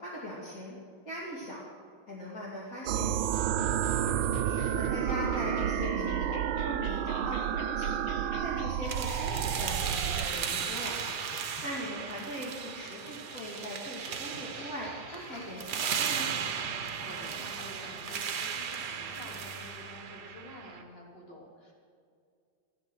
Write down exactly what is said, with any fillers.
画个表情，压力小，还能慢慢发现。同学们，大家在这些轻松互动里找到了默契，在这些做生意的上也就不多了。那你们团队平时会不会在正式工作之外安排点小事呢？之外安排互动。